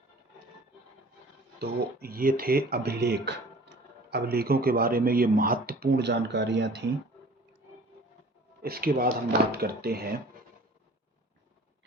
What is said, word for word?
तो ये थे अभिलेख। अभिलेखों के बारे में ये महत्वपूर्ण जानकारियां थीं। इसके बाद हम बात करते हैं